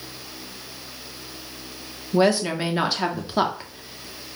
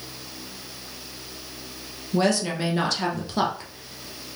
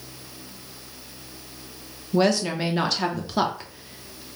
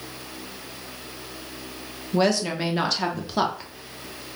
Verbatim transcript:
Wessner may not have the pluck,